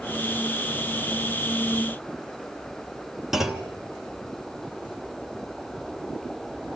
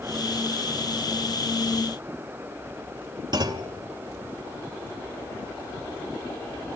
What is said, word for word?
(no speech)